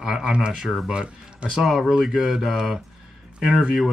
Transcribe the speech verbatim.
I, I'm not sure, but I saw a really good uh, interview with